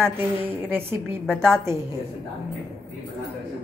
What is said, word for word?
बनाते हैं रेसिपी बताते हैं।